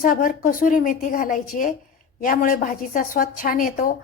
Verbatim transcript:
चमचाभर कसुरी मेथी घालायची आहे, यामुळे भाजीचा स्वाद छान येतो.